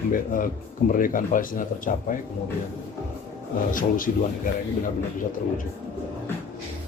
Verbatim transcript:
kemerdekaan Palestina tercapai, kemudian uh, solusi dua negara ini benar-benar bisa terwujud.